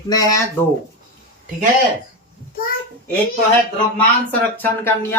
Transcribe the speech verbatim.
कितने हैं? दो। ठीक है, एक तो है द्रव्यमान संरक्षण का नियम।